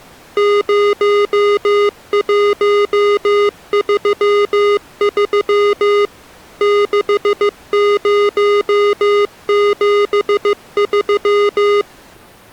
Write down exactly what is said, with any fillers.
(no speech)